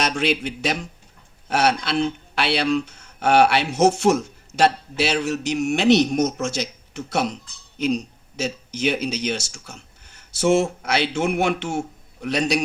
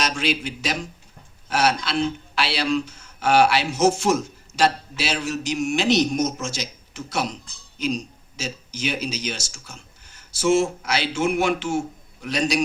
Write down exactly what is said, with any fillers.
collaborate with them, uh, and I am uh, I am hopeful that there will be many more projects to come in the year in the years to come. So I don't want to lending